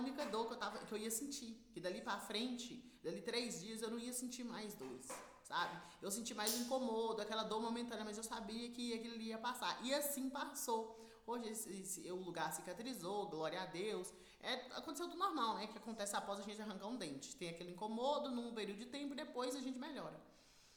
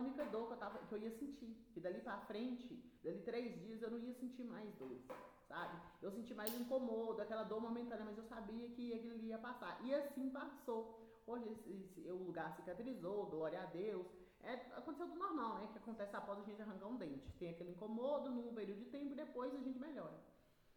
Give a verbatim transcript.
A única dor que eu, tava, que eu ia sentir, que dali pra frente, dali três dias, eu não ia sentir mais dores, sabe? Eu senti mais um incomodo, aquela dor momentânea, mas eu sabia que aquilo ia passar. E assim passou. Hoje esse, esse, o lugar cicatrizou, glória a Deus. É, aconteceu tudo normal, né? Que acontece após a gente arrancar um dente. Tem aquele incomodo num período de tempo e depois a gente melhora.